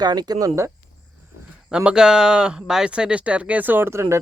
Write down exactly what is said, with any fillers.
കാണിക്കുന്നുണ്ട്. നമുക്ക് back side stair case കൊടുത്തിട്ടുണ്ട്